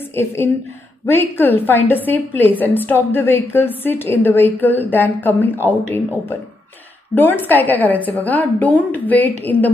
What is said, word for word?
if in vehicle, find a safe place and stop the vehicle, sit in the vehicle than coming out in open. Don'ts काय काय करायचे बघा. Don't wait in the